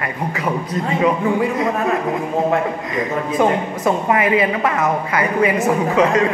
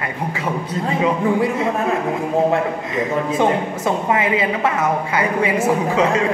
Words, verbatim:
ขายของเก่ากินเนาะหนูไม่รู้ขนาดนั้นหนูมองไปเดี๋ยวตอนเย็นส่งส่งควายเรียนหรือเปล่าขายทุเรียนส่งควาย